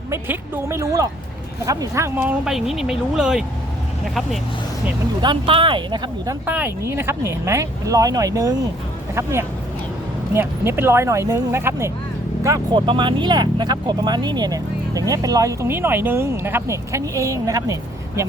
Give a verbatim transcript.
ไม่พลิกดูไม่รู้หรอกนะครับนี่ช่างมองลงไปอย่างนี้นี่ไม่รู้เลยนะครับเนี่ยเนี่ยมันอยู่ด้านใต้นะครับอยู่ด้านใต้อย่างนี้นะครับเนี่ยเห็นไหมเป็นรอยหน่อยนึงนะครับเนี่ยเนี่ยอันนี้เป็นรอยหน่อยนึงนะครับเนี่ยก็โขดประมาณนี้แหละนะครับโขดประมาณนี้เนี่ยเนี่ยอย่างเงี้ยเป็นรอยอยู่ตรงนี้หน่อยนึงนะครับเนี่ยแค่นี้เองนะครับเนี่ยเนี่ย